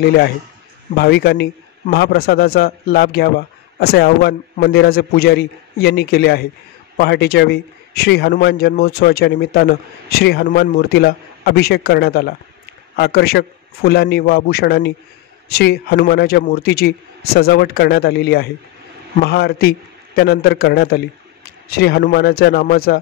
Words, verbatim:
केलेले आहे। भाविकांनी महाप्रसादाचा लाभ घ्यावा असे आवाहन मंदिराचे पुजारी यांनी केले आहे। पहाटेच्या वेळी श्री हनुमान जन्मोत्सवाच्या निमित्तानं श्री हनुमान मूर्तीला अभिषेक करण्यात आला। आकर्षक फुलांनी व आभूषणांनी श्री हनुमानाच्या मूर्तीची सजावट करण्यात आलेली आहे। महाआरती त्यानंतर करण्यात आली। श्री हनुमानाच्या नामाचा